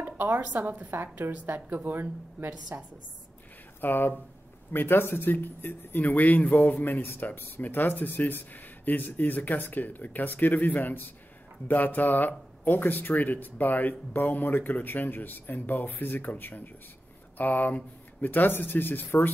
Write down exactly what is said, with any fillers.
What are some of the factors that govern metastasis? Uh, metastasis, in a way, involves many steps. Metastasis is, is a cascade, a cascade of events that are orchestrated by biomolecular changes and biophysical changes. Um, metastasis is first